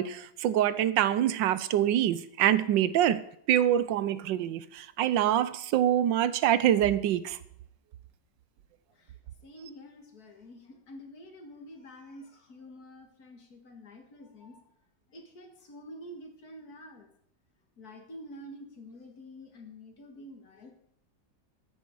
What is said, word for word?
Forgotten Towns have stories, and Mater, pure comic relief. I laughed so much at his antiques. Same here as well. And the way the movie balanced humor, friendship, and life lessons, it hit so many different levels. Lighting learning humility and Mater being right,